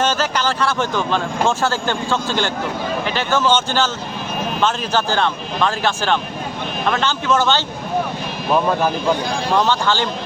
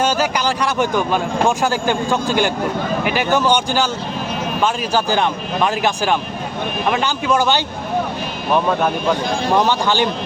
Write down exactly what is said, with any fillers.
Colour খারাপ হইতো, মানে বর্ষা দেখতে চকচকে লাগতো। এটা একদম অরিজিনাল বাড়ির জাতের আম, বাড়ির গাছের আম। আমার নাম কি বড় ভাই? মোহাম্মদ হালিম। মোহাম্মদ হালিম।